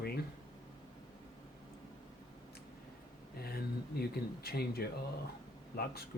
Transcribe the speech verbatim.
screen, and you can change your uh, lock screen.